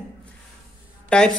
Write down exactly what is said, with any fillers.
Types